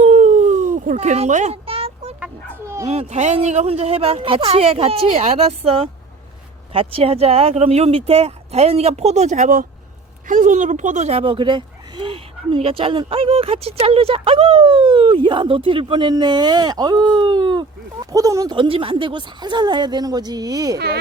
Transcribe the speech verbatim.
그렇게 하는 거야? 응, 다현이가 혼자 해봐. 같이 해, 같이. 알았어. 같이 하자. 그럼 요 밑에 다현이가 포도 잡어. 한 손으로 포도 잡어. 그래. 할머니가 자른. 아이고, 같이 자르자. 아이고, 야, 놓칠 뻔했네. 아유, 포도는 던지면 안 되고 살살 놔야 되는 거지.